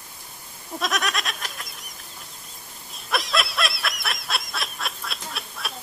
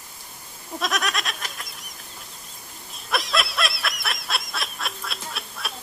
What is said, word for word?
(no speech)